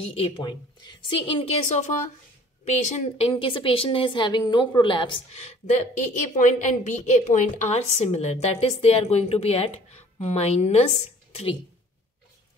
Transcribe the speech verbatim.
B A point. See, in case of a patient, in case a patient is having no prolapse, the A A point and B A point are similar. That is, they are going to be at minus three.